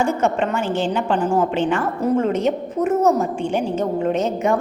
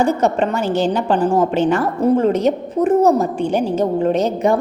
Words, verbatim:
அதுக்கப்புறமா நீங்கள் என்ன பண்ணணும் அப்படின்னா, உங்களுடைய புருவ மத்தியில் நீங்கள் உங்களுடைய கவனம்